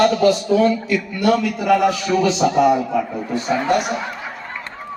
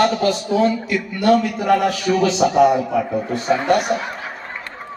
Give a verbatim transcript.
बसतो तिथनं मित्राला शुभ सकाळ पाठवतो. संडास